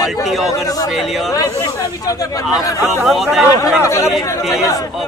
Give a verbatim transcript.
multi-organ failure after more than twenty-eight days of